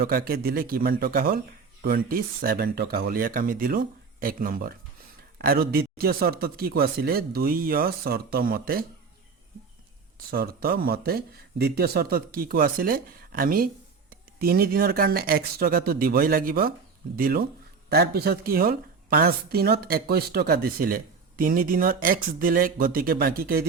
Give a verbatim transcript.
টকাকে দিলে কিমান টকা হল twenty-seven টকা হল ইয়াক আমি দিলু এক নম্বৰ আৰু দ্বিতীয় শৰ্তত কি কোৱাছিলে দুই শৰ্ত মতে শৰ্ত মতে দ্বিতীয় শৰ্তত কি কোৱাছিলে আমি তিনি দিনৰ কাৰণে x টকাটো দিবই লাগিব দিলু তাৰ পিছত কি হল পাঁচ দিনত একৈশ টকা দিছিলে তিনি দিনৰ x দিলে গতিকে বাকি কেই